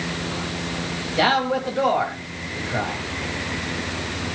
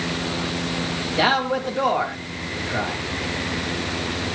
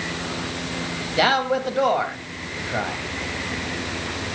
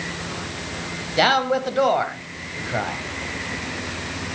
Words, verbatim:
Down with the door, he cried.